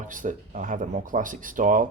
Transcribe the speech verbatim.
that uh, have that more classic style.